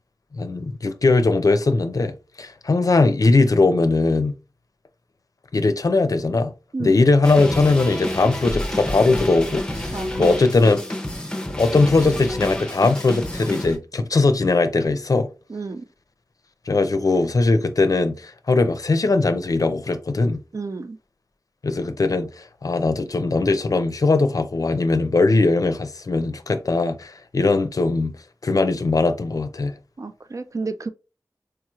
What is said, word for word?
한 육 개월 정도 했었는데 항상 일이 들어오면은 일을 쳐내야 되잖아. 근데 음. 일을 하나를 쳐내면 이제 다음 프로젝트가 바로 들어오고 아, 뭐 어쩔 때는 어떤 프로젝트를 진행할 때 다음 프로젝트를 이제 겹쳐서 진행할 때가 있어. 음, 그래가지고 사실 그때는 하루에 막 세 시간 자면서 일하고 그랬거든. 음, 그래서 그때는 아 나도 좀 남들처럼 휴가도 가고 아니면 멀리 여행을 갔으면 좋겠다 이런 좀 불만이 좀 많았던 것 같아. 아, 그래? 근데 그